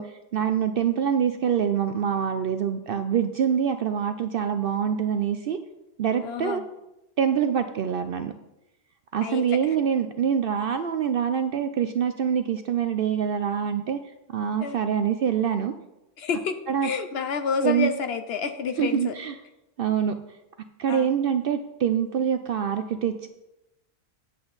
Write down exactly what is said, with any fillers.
నన్ను టెంపుల్ అని తీసుకెళ్ళలేదు మా మా వాళ్ళు. ఏదో ఆహ్, బ్రిడ్జ్ ఉంది. అక్కడ వాటర్ చాలా బావుంటదనేసి డైరెక్ట్ ఆహా! టెంపుల్‌కి పట్టుకెళ్లారు నన్ను. అసలు అయితే ఏంది నేను నేను రాను, నేను రానంటే కృష్ణాష్టమి నీకిష్టమైన డే గదా! రా అంటే, ఆ! సరే అనేసి ఎళ్ళాను. అక్కడ బాగా మోసం టెం చేశారయితే నీ ఫ్రెండ్స్. అవును. ఆ! అక్కడేంటంటే టెంపుల్ యొక్క ఆర్కిటెక్చ్